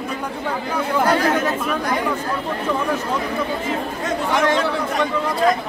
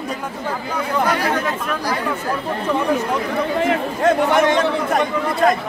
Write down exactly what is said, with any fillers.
সর্বোচ্চভাবে সহযোগিতা করছি।